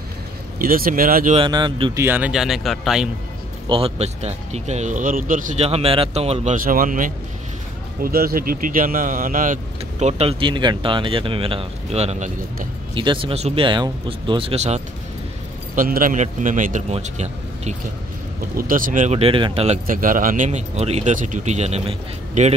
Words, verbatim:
इधर से मेरा जो है ना ड्यूटी आने जाने का टाइम बहुत बचता है, ठीक है। अगर उधर से जहाँ मैं रहता हूँ अलबर्शावन में, उधर से ड्यूटी जाना आना टोटल तीन घंटा आने जाने में मेरा जो है ना लग जाता है। इधर से मैं सुबह आया हूँ उस दोस्त के साथ, पंद्रह मिनट में मैं इधर पहुँच गया, ठीक है। और उधर से मेरे को डेढ़ घंटा लगता है घर आने में, और इधर से ड्यूटी जाने में डेढ़